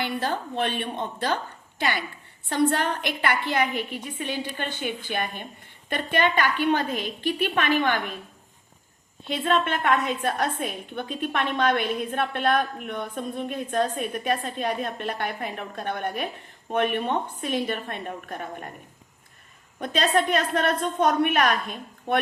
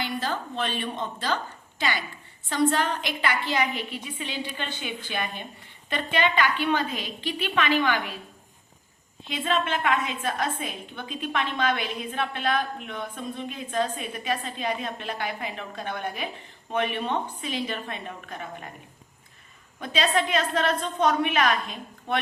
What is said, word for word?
Find the volume of the tank. समजा एक टाकी आहे की जी सिलेंड्रिकल शेपची आहे, तर त्या टाकीमध्ये किती पाणी मावेल हे जर आपल्याला काढायचं असेल किंवा किती पाणी मावेल हे जर आपल्याला समजून घ्यायचं असेल तर त्यासाठी आधी आपल्याला काय फाइंड आउट करावं लागेल, volume of cylinder find out करावं लागेल. मग त्यासाठी असणारा जो फॉर्म्युला आहे